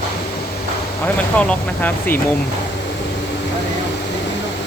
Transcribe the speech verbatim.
เอาให้มันเข้าล็อกนะครับสี่มุม